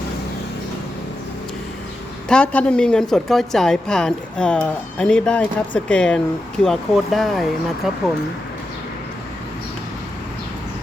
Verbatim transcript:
ถ้าท่านมีเงินสดก็จ่ายผ่านเอ่ออันนี้ได้ครับสแกน คิว อาร์ Code ได้นะครับผม